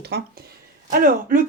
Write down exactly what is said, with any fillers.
Alors, le